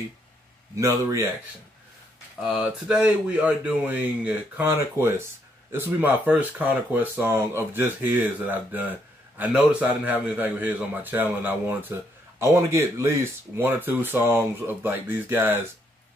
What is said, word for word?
Another reaction. Uh, today we are doing Conquest. This will be my first Conquest song of just his that I've done. I noticed I didn't have anything with his on my channel, and I wanted to. I want to get at least one or two songs of like these guys